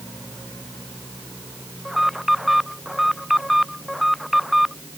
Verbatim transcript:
(no speech)